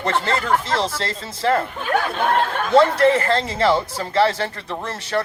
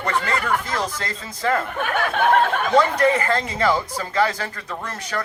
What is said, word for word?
which made her feel safe and sound. One day hanging out, some guys entered the room shouting,